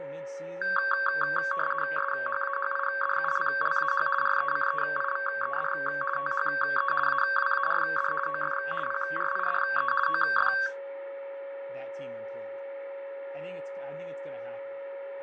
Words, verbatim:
mid-season when we're starting to get the passive-aggressive stuff from Tyreek Hill, the locker room chemistry breakdowns, all those sorts of things. I am here for that. I am here to watch that team implode. I think it's I think it's going to happen.